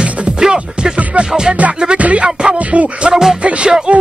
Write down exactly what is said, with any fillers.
Yo, disrespectful and not lyrically, I'm powerful, but I won't take share. Ooh.